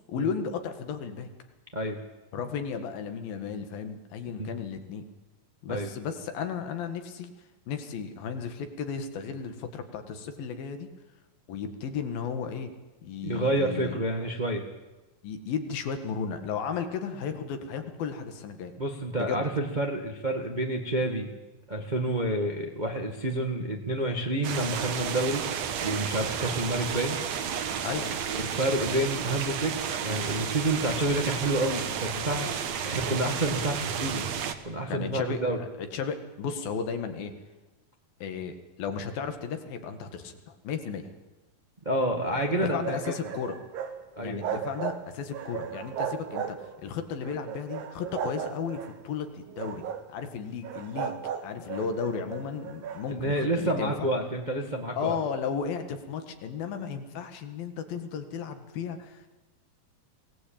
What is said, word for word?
والوينج قاطع في ظهر الباك، ايوه رافينيا بقى لامين يامال فاهم، ايا كان الاثنين. بس أيوة. بس انا انا نفسي نفسي هاينز فليك كده يستغل الفتره بتاعت الصيف اللي جايه دي، ويبتدي ان هو ايه يغير فكره يعني شويه، يدي شويه مرونه. لو عمل كده هياخد هياخد كل حاجه السنه الجايه. بص انت بجد. عارف الفرق الفرق بين تشافي ألفين وواحد السيزون اتنين وعشرين لما خدنا الدوري ومش عارف كاس الملك باين، ايوه الفرق بين هانز فليك يعني السيزون بتاع تشافي ده كان حلو قوي، كان صح، كنا احسن دفاع في السيزون، كنا احسن دفاع في الدوري. تشافي بص هو دايما ايه, إيه لو مش هتعرف تدافع يبقى انت هتخسر مية في المية. اه عاجلا الدفاع ده اساس الكوره، يعني الدفاع ده اساس الكوره. يعني انت سيبك، انت الخطه اللي بيلعب بيها دي خطه كويسه قوي في بطوله الدوري، عارف الليج الليج عارف اللي هو دوري عموما ممكن لسه معاك وقت، انت لسه معاك وقت اه لو وقعت في ماتش، انما ما ينفعش ان انت تفضل تلعب فيها